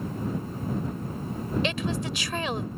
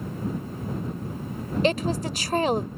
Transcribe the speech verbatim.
It was the trail of